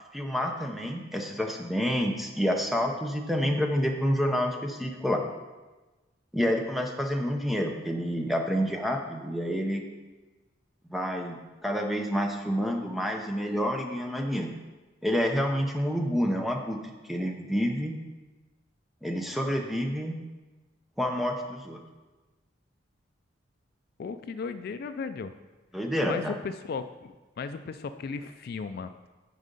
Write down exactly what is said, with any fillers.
filmar também esses acidentes e assaltos e também para vender para um jornal específico lá. E aí ele começa a fazer muito dinheiro, porque ele aprende rápido e aí ele vai cada vez mais filmando mais e melhor e ganhando mais dinheiro. Ele é realmente um urubu, né? Um abutre, porque ele vive, ele sobrevive com a morte dos outros. Pô, que doideira, velho. Doideira, mas cara. o pessoal, mas o pessoal que ele filma,